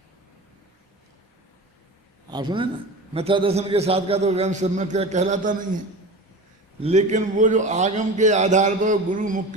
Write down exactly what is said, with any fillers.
आप सुने ना, मिथ्या दर्शन के साथ का तो ग्रंथ सब में कहलाता नहीं है, लेकिन वो जो आगम के आधार पर गुरु मुख्य